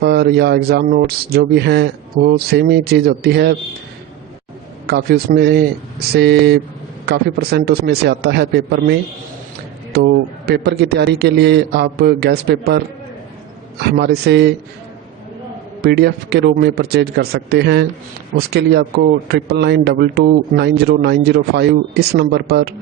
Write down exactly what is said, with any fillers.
पर या exam notes जो भी हैं वो सेम ही चीज़ होती है। काफ़ी उसमें से काफ़ी परसेंट उसमें से आता है पेपर में। तो पेपर की तैयारी के लिए आप गैस पेपर हमारे से पीडीएफ के रूप में परचेज कर सकते हैं। उसके लिए आपको triple nine double two nine zero nine zero five इस नंबर पर